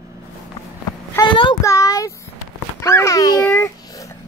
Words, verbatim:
Hello guys, we're Hi. here